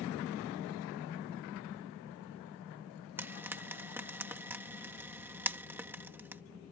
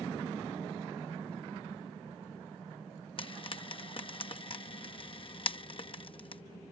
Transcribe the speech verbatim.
(no speech)